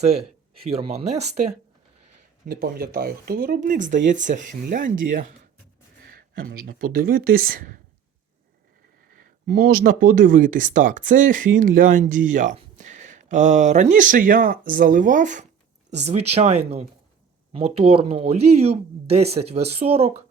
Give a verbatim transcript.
Це фірма Neste. Не пам'ятаю, хто виробник, здається, Фінляндія. Можна подивитись. Можна подивитись. Так, це Фінляндія. Раніше я заливав звичайну моторну олію десять ве сорок